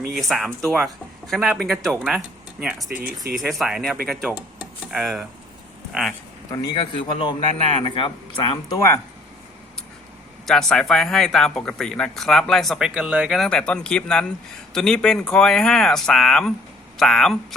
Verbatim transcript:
มีสามตัวข้างหน้าเป็นกระจกนะเนี่ยสีสีใสๆเนี่ยเป็นกระจกเอออ่ะตัวนี้ก็คือพัดลมด้านหน้านะครับสามตัวจัดสายไฟให้ตามปกตินะครับไล่สเปคกันเลยก็ตั้งแต่ต้นคลิปนั้นตัวนี้เป็นคอยห้า สาม สาม